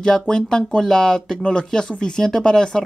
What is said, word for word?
ya cuentan con la tecnología suficiente para desarrollar